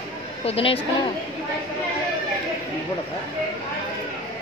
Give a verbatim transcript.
పొద్దున వేసుకున్నా